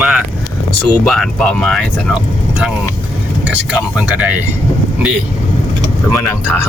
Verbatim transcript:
มาสู่บ้านเป้าหมายซะเนาะทั้งกสิกรรมเพิ่นก็ได้นี่เพิ่นมานั่งท่า